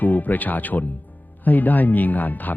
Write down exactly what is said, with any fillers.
ครูประชาชนให้ได้มีงานท